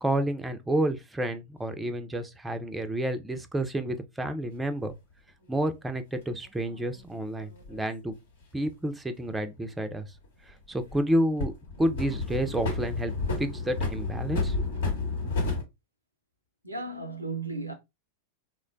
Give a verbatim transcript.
calling an old friend, or even just having a real discussion with a family member more connected to strangers online than to people sitting right beside us. So could you could these days offline help fix that imbalance? Yeah, absolutely.